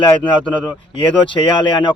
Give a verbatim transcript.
అవుతున్నారు, ఏదో చేయాలి అని